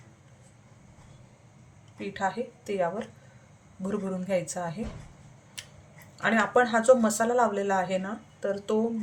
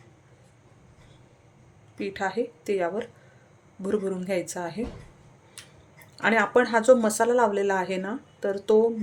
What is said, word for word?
पीठ आहे ते यावर भुरभुरून घ्यायचं आहे. आणि आपण हा जो मसाला लावलेला आहे ना, तर तो